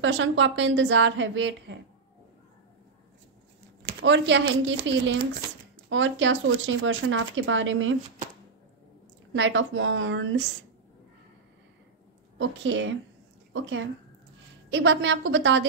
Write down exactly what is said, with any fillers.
Person को आपका इंतज़ार है, वेट है। और क्या है इनकी फीलिंग्स, और क्या सोच रहे हैं पर्सन आपके बारे में। Night of wands. Okay okay एक बात मैं आपको बता दें,